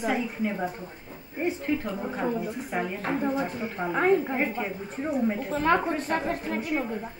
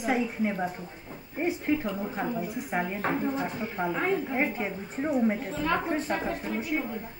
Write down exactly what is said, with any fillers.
იქნება თუ ეს თვითონ უქალბაიცის ძალიან დიდი ფართო თვალია. ერთი ეგვიცი რომ უმეტეს საქართველოს საქართველოში